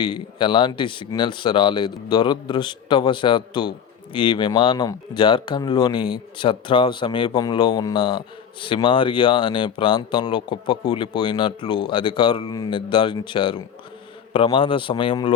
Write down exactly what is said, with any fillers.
ఎలాంటి సిగ్నల్స్ రాలేదు. దురదృష్టవశాత్తు ఈ విమానం జార్ఖండ్లోని ఛత్రా సమీపంలో ఉన్న సిమారియా అనే ప్రాంతంలో కుప్పకూలిపోయినట్లు అధికారులు నిర్ధారించారు. ప్రమాద సమయంలో